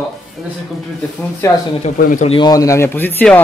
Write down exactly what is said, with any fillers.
Adesso il computer funziona, adesso poi metterlo di nuovo nella mia posizione.